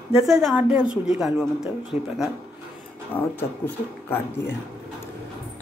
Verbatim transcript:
जैसे आटे और सूजी का हलवा बनता है उसी प्रकार और चाकू से काट दिया।